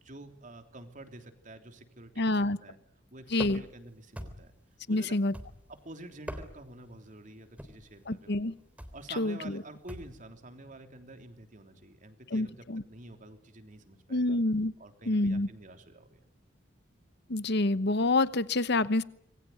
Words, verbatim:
जो अ, कम्फ़र्ट दे सकता है, जो सिक्योरिटी दे हाँ, सकता है, वो एक जी। फीमेल के अंदर मिसिंग होता है। मुझे लगता मिसिंग है होता अपोज़िट जेंडर का होना बहुत ज़रूरी है अगर चीज़ें शेयर कर रहे हो ओके, तो। और ट्रू, सामने वाले ट्रू। और कोई भी इंसान हो, सामने वाले के अंदर एम्पैथी होना चाहिए। एम्पैथी अगर जब तक नहीं होगा, वो चीज़ें नहीं समझ पाएगा हुँ, और कहीं न कहीं आप हुँ। फिर निराश हो जाओगे। जी, बहुत अच्छे से आपने